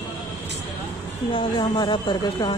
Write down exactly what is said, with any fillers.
ये आ गया हमारा बर्गर क्रांच।